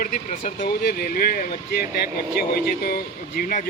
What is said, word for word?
પ્રસાર થવું છે રેલવે વચ્ચે ટ્રેક વચ્ચે હોય છે તો જીવના